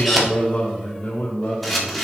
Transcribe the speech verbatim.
I would love it. I would love it.